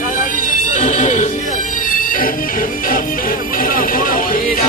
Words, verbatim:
Caralho, isso é muita fé, muito amor.